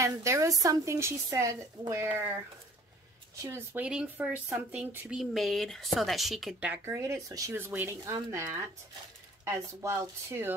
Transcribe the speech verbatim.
And there was something she said where she was waiting for something to be made so that she could decorate it. So she was waiting on that as well too.